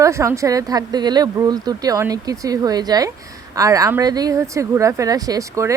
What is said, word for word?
সংসারে থাকতে গেলে ভুল ত্রুটি অনেক কিছুই হয়ে যায়। আর আমরা এদিকে হচ্ছে ঘোরাফেরা শেষ করে